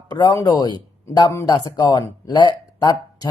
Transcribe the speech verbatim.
ร้องโดยดำดัชกรและตัด